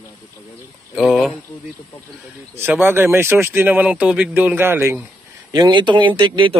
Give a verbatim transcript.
Oo. Sa bagay, may source din naman ng tubig doon galing. Yung itong intake dito,